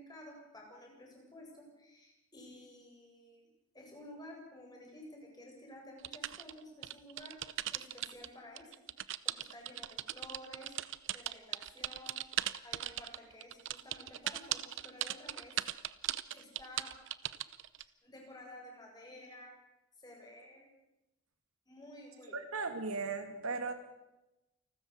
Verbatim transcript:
va con el presupuesto y es un lugar, como me dijiste, que quieres tirarte muchas fotos, es un lugar especial para eso, porque está lleno de flores, de vegetación, hay una parte que es justamente para fotos, pero hay otra que es, está decorada de madera, se ve muy, muy bien. Está bien, pero